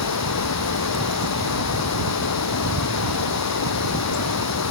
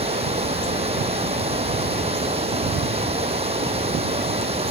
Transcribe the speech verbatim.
(no speech)